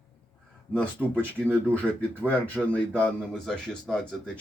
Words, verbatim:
на ступочці не дуже підтверджений даними за шістнадцяте